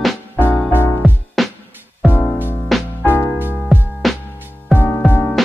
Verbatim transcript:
(no speech)